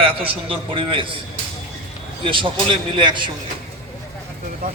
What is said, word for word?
এত সুন্দর পরিবেশ যে সকলে মিলে একসঙ্গে